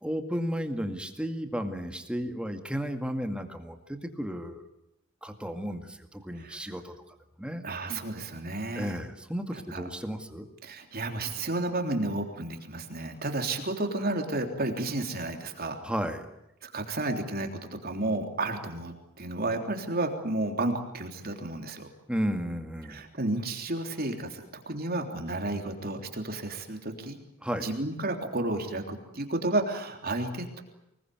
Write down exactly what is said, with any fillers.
オープンマインドにしていい場面、してはいけない場面なんかも出てくるかとは思うんですよ。特に仕事とかでもね。ああ、そうですよね。ええ、その時ってどうしてます？いや、もう必要な場面でオープンできますね。ただ仕事となるとやっぱりビジネスじゃないですか。はい。隠さないといけないこととかもあると思うっていうのは、やっぱりそれはもう万国共通だと思うんですよ。うんうんうん。ただ日常生活、特にはこう習い事、人と接するとき、はい。自分から心を開くっていうことが、相手と